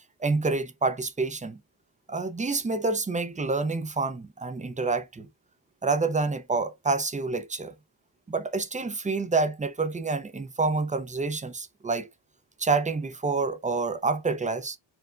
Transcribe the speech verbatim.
encourage participation. Uh, these methods make learning fun and interactive rather than a pa- passive lecture. But I still feel that networking and informal conversations like chatting before or after class